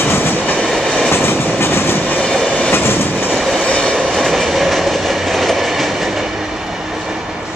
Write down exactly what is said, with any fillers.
(no speech)